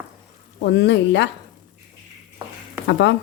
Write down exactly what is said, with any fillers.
ഒന്നുമില്ല. അപ്പം